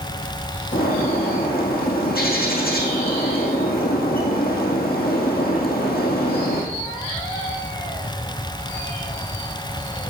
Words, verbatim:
(no speech)